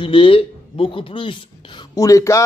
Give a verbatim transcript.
beaucoup plus, ou les cas